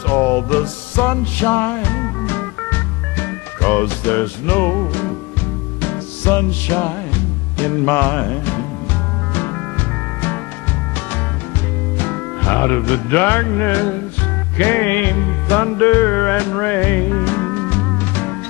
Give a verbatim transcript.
all the sunshine, 'cause there's no sunshine in mine. Out of the darkness came thunder and rain.